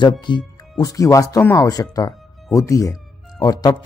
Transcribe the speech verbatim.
जबकि उसकी वास्तव में आवश्यकता होती है और तब